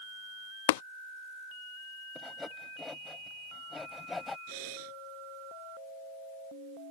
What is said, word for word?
(no speech)